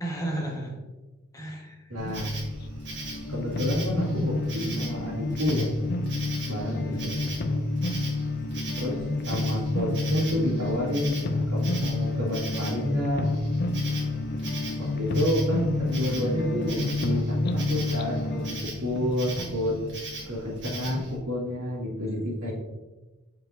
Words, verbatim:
Nah, kebetulan kan aku hobi sama adikku ya, bareng gitu. Terus sama bosnya tuh ditawarin, kamu mau ke Bali nggak? Waktu itu kan dua-duanya tuh di takut kan, pukul, takut kekencangan pukulnya gitu. Jadi kayak